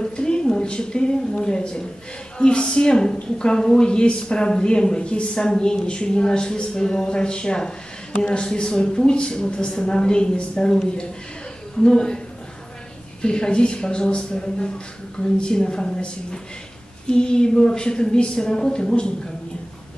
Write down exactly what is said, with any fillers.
три ноль четыре ноль один. И всем, у кого есть проблемы, есть сомнения, еще не нашли своего врача, не нашли свой путь вот, восстановления здоровья, ну, приходите, пожалуйста, вот, к Валентине Афанасьевне. И мы вообще-то вместе работаем, можно ко мне.